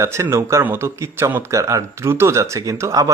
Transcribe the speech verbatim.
যাচ্ছে নৌকার মতো, কি চমৎকার, আর দ্রুত যাচ্ছে কিন্তু। আবার